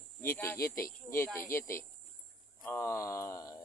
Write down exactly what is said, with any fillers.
Yeti, Yeti, Yeti, Yeti. Ah.